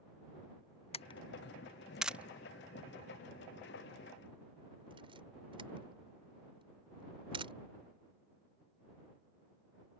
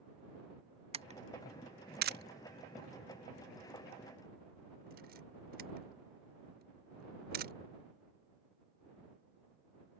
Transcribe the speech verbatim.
(no speech)